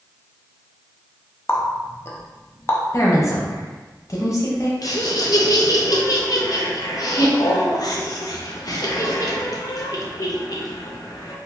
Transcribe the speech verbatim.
Fireman song. Didn't you see the pig? Oh.